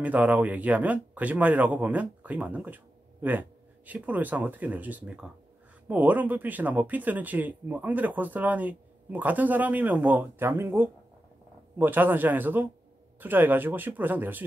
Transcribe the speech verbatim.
입니다 라고 얘기하면 거짓말이라고 보면 거의 맞는 거죠. 왜? 십 퍼센트 이상 어떻게 낼 수 있습니까? 뭐 워런 버핏이나 뭐 피터 린치, 뭐 앙드레 코스텔라니 뭐 같은 사람이면 뭐 대한민국 뭐 자산시장에서도 투자해 가지고 십 퍼센트 이상 낼 수 있어요.